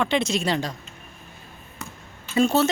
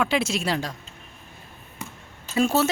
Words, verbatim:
മുട്ട അടിച്ചിരിക്കുന്നുണ്ടോ?